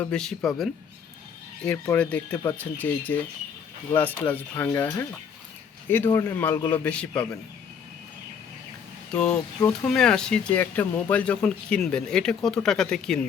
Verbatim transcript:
বেশি পাবেন। এরপরে দেখতে পাচ্ছেন যে এই যে গ্লাস গ্লাস ভাঙা, হ্যাঁ, এই ধরনের মালগুলো বেশি পাবেন। তো প্রথমে আসি যে একটা মোবাইল যখন কিনবেন এটা কত টাকাতে কিনবেন।